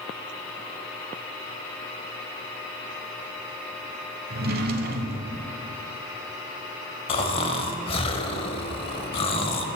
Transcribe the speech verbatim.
(no speech)